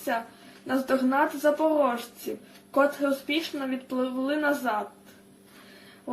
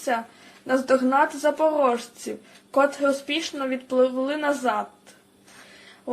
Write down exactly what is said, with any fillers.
наздогнати запорожців, котрі успішно відпливли назад.